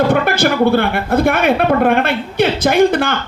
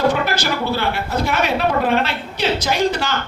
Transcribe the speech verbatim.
ப்ரொடெக்ஷனை கொடுக்குறாங்க. அதுக்காக என்ன பண்றாங்கன்னா இங்க சைல்டுனா